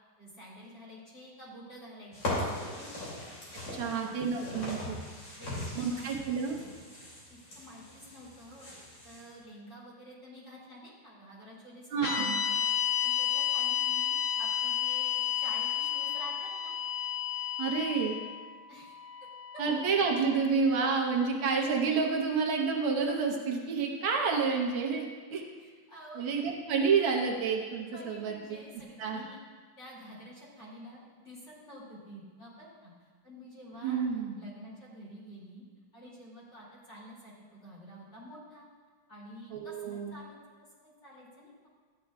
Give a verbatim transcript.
Sandal घालायचे का बुटं घालायचे? चहा ते नको नको. मग काय केलं? इतकं माहितीच नव्हतं हो. तर लेहेंगा वगैरे तर मी घातला नाही का, घागरा चोली सगळं हां. घातलं. पण त्याच्या खाली मी आपले जे शाळेचे शूज राहतात ना अरे! तर ते घातले तुम्ही. वाह! म्हणजे काय सगळी लोकं तुम्हाला एकदम बघतच असतील, की हे काय आलंय म्हणजे? म्हणजे अहो, एकदम फनी झालं ते फनी तुमच्यासोबत ते म्हणजे किस्सा. सगळी त्या घागराच्या खाली ना दिसत नव्हतं ते इतकं बरं का. पण मी जेव्हा हं. लग्नाच्या घरी गेली आणि जेव्हा तो आता चालण्यासाठी तो घागरा होता मोठा आणि कसलं हो. चालायचं, कसं काय चालायचं नाही का.